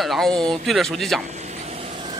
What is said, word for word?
然后对着手机讲。